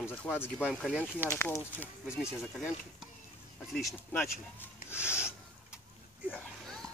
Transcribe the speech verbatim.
Захват, сгибаем коленки яро полностью. Возьми себя за коленки. Отлично. Начали.